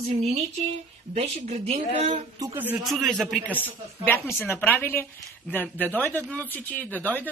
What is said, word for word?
Зенините беше градинка тук за чудо и за приказ. Бяхме се направили да, да дойдат внуците, да дойдат